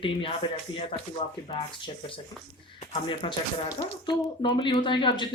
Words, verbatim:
Team यहाँ पे रहती है ताकि वो आपके बैग्स चेक कर सके। हमने अपना चेक कराया था। तो नॉर्मली होता है कि आप जितने